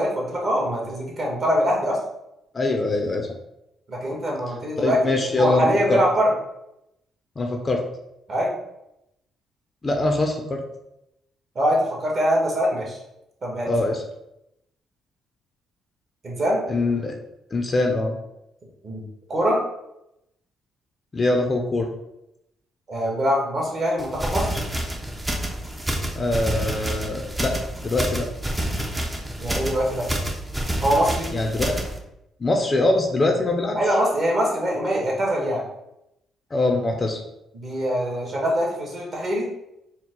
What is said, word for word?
طيب قلت لك اه ما تريزيجيه كان طالع من الاهلي اصلا. ايوه ايوه ايوه. لكن انت لما قلت لي طيب دلوقتي ماشي، هو يلا انا حاليا بيلعب فكرت. بره. انا فكرت. ايوه. لا انا خلاص فكرت. اه انت فكرت يعني انا سؤال ماشي. طب اه هات. اسم. انسان. إن... انسان اه. كوره. ليه علاقة بالكورة. آه بيلعب مصري يعني منتخب مصر. آه... لا دلوقتي لا. يعني ايه دلوقتي لا؟ هو مصري. يعني دلوقتي مصري اه، بس دلوقتي ما ايوه بيلعبش. مصري يعني مصري ما ما- اعتزل يعني. اه معتزل. بي- آه، شغال دلوقتي في الاستوديو التحليلي.